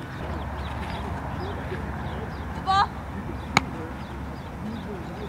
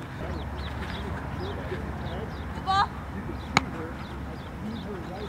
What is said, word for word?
The ball.